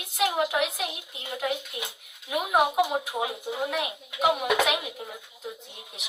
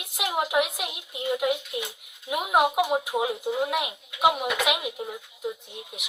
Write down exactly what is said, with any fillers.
sai vào tới sai ít tí vào tới thì lú nó có một thố được từ lú này có một tránh được từ từ gì thì